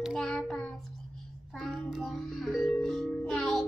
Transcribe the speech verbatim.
That was fun to have.